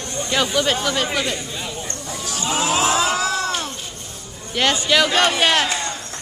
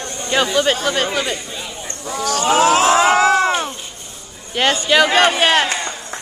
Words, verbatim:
Go, flip it, flip it, flip it. Oh. Yes, go, go, yes.